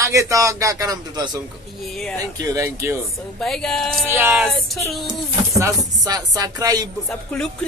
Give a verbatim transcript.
Lagi toga kanam tuta sungko. Yeah. Thank you, thank you. So bye guys. See ya. Toodles. Subscribe. Subscribe.